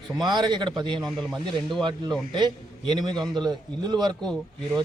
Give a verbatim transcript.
సుమారుగా ఇక్కడ పదిహేను వందల మంది రెండు వార్డుల్లో ఉంటే ఎనిమిది వందల ఇల్లుల వరకు ఈరోజు